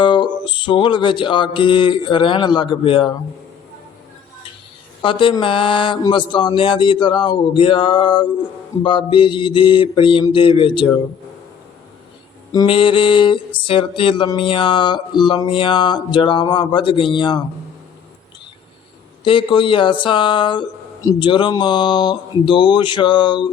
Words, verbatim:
ਸੋਹਲ ਵਿੱਚ ਆ ਕੇ ਰਹਿਣ ਲੱਗ ਪਿਆ ਅਤੇ ਮੈਂ ਮਸਤਾਨਿਆਂ ਦੀ ਤਰ੍ਹਾਂ ਹੋ ਗਿਆ ਬਾਬੇ ਜੀ ਦੇ ਪ੍ਰੇਮ ਦੇ ਵਿੱਚ। ਮੇਰੇ ਸਿਰ 'ਤੇ ਲੰਮੀਆਂ ਲੰਮੀਆਂ ਜੜਾਵਾਂ ਵੱਧ ਗਈਆਂ ਅਤੇ ਕੋਈ ਐਸਾ ਜੁਰਮ ਦੋਸ਼